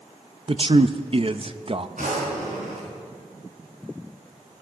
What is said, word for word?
The truth is God.